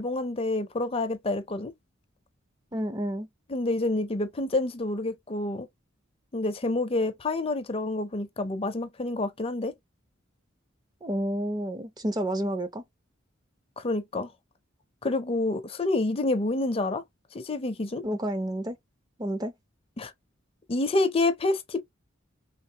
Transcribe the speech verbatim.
개봉한데 보러 가야겠다 이랬거든. 응, 응. 근데 이젠 이게 몇 편째인지도 모르겠고. 근데 제목에 파이널이 들어간 거 보니까 뭐 마지막 편인 것 같긴 한데. 오, 진짜 마지막일까? 그러니까. 그리고 순위 이 등에 뭐 있는지 알아? 씨지비 기준? 뭐가 있는데? 뭔데? 이 세계 페스티